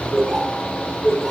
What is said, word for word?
Thank you.